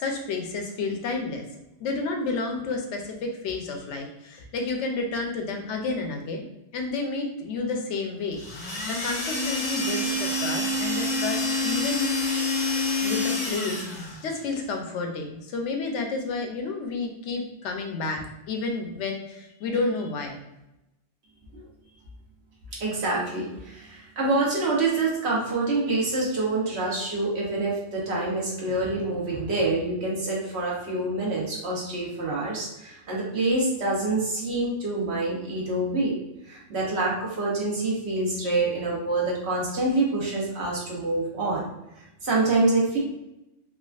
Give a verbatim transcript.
Such places feel timeless. They do not belong to a specific phase of life. Like you can return to them again and again, and they meet you the same way. The consistency builds the trust, and the trust, even with a place, just feels comforting. So maybe that is why you know we keep coming back, even when we don't know why. Exactly. I've also noticed that comforting places don't rush you even if the time is clearly moving there. You can sit for a few minutes or stay for hours, and the place doesn't seem to mind either way. That lack of urgency feels rare in a world that constantly pushes us to move on. Sometimes I feel